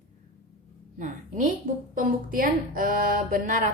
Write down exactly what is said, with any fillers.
Nah, ini pembuktian e, benar